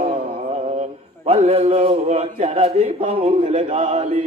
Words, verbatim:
పల్లెల్లో అక్షర దీపం వెలగాలి.